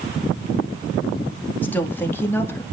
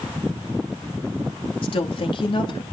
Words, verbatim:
Still thinking of her?